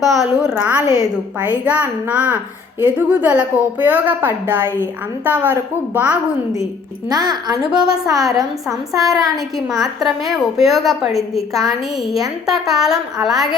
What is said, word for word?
లాభాలు రాలేదు, పైగా నా ఎదుగుదలకు ఉపయోగపడ్డాయి. అంతవరకు బాగుంది. నా అనుభవసారం సంసారానికి మాత్రమే ఉపయోగపడింది. కానీ ఎంతకాలం అలాగే